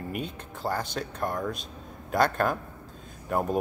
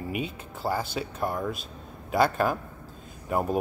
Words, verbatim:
unique classic cars dot com. Down below